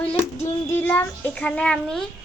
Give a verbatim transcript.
ডিম দিলাম, এখানে আমি